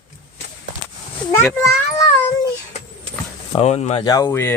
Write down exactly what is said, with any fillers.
હવનમાં જવું એ